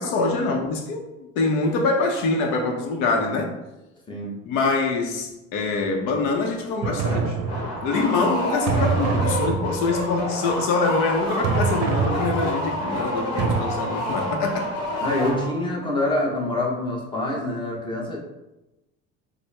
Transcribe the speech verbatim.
soja, não. Diz que tem muita vai para a China, vai para outros lugares, né? Sim. Mas é, banana a gente come bastante. Limão, essa para sua, sua exportação. Sua Alemanha nunca vai comer essa limão, porque a gente ah, eu tinha, quando eu, era, quando eu morava com meus pais, né, eu era criança,